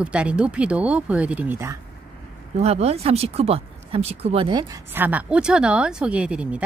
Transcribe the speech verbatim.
구급다리 높이도 보여드립니다. 요 화분 삼십구 번, 삼십구 번은 사만 오천 원 소개해드립니다.